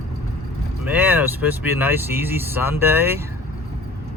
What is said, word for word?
Man, it was supposed to be a nice, easy Sunday.